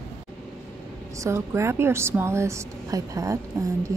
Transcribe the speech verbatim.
So grab your smallest pipette and you